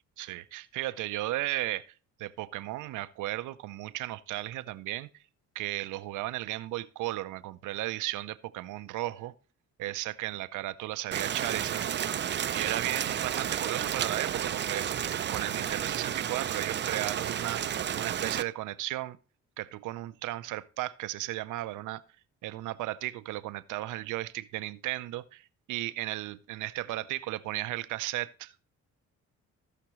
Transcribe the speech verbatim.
Sí, fíjate, yo de, de Pokémon me acuerdo con mucha nostalgia también que lo jugaba en el Game Boy Color. Me compré la edición de Pokémon rojo, esa que en la carátula salía Charizard. Y era bien, bastante curioso para la época porque con el Nintendo sesenta y cuatro ellos crearon una, una especie de conexión que tú con un Transfer Pack, que así se llamaba, era una, era un aparatico que lo conectabas al joystick de Nintendo y en el, en este aparatico le ponías el cassette